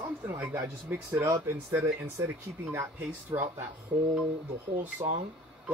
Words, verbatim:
something like that. Just mix it up instead of instead of keeping that pace throughout that whole the whole song.